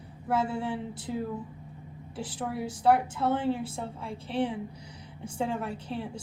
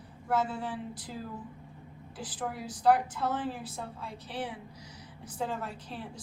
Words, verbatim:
rather than to destroy you. Start telling yourself I can instead of I can't.